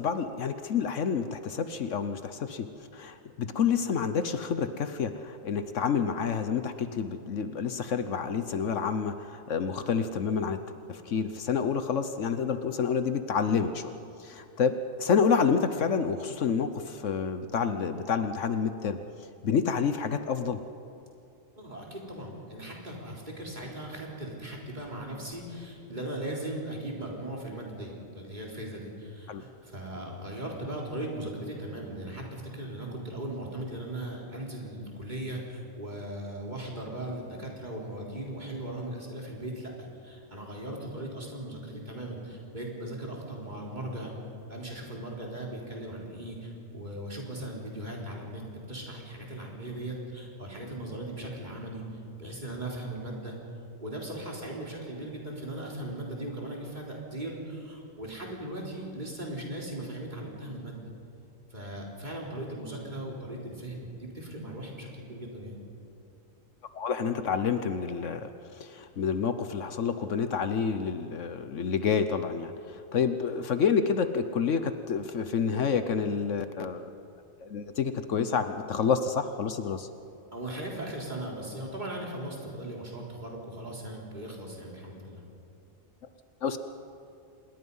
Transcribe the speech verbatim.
بعض ال يعني كتير من الأحيان ما بتحتسبش أو مش تحسبش، بتكون لسه ما عندكش الخبرة الكافية إنك تتعامل معاها، زي ما أنت حكيت لي بيبقى لسه خارج بعقلية الثانوية العامة، آآ مختلف تمامًا عن التفكير، في سنة أولى خلاص يعني تقدر تقول سنة أولى دي بتعلّمك شوية. طيب سنة أولى علّمتك فعلًا وخصوصًا الموقف آه، بتاع ال بتاع الامتحان الmidterm بنيت عليه في حاجات أفضل؟ آه، أكيد طبعًا، يعني حتى أفتكر ساعتها خدت التحدي بقى مع نفسي إن أنا لازم أجيب مجموع في المادة ديّة، اللي هي الفيزيا دي، حلو. فغيّرت بقى طريقة مذاكرتي تمامًا، يعني حتى أفتكر إن أنا كنت الأول مُعتمد إن أنا أنزل الكلية و وأحضر بقى للدكاترة والمعيدين وأحل وراهم الأسئلة في البيت، لأ، أنا غيّرت طريقة أصلًا مذاكرتي تمامًا، بقيت باذاكر أكتر مع المرجع، أمشي أشوف المرجع ده بيتكلم عن إيه، و وأشوف مثلًا فيديوهات على النت بتشرح الحاجات العملية ديّة أو الحاجات النظرية دي بشكل عملي، بحيث إن أنا أفهم المادة، وده بصراحة ساعدني بشكل كبير جدًا في إن أنا أفهم المادة دي وكمان أجيب فيها تقدير، ولحد دلوقتي لسه مش ناسي مفاهيم اتعلمتها من المادة، ففعلًا طريقة المذاكرة وطريقة الفهم دي بتفرق مع الواحد بشكل كبير جدًا يعني. واضح إن أنت اتعلمت من ال من الموقف اللي حصل لك وبنيت عليه لل للي جاي طبعًا يعني. طيب فاجئني كده ك الكلية كانت في في النهاية كان ال النتيجة كانت كويسة ع أنت خلّصت صح؟ خلّصت دراسة؟ هو حاليًا في آخر سنة، بس يعني طبعًا يعني خلّصت فاضل لي مشروع التخرُّج وخلاص يعني بيخلص يعني الحمد لله.